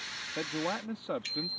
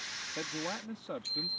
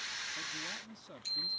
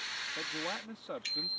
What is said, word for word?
that gelatinous substance